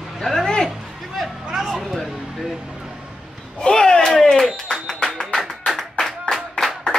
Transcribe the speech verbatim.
Jalan nih. Woi.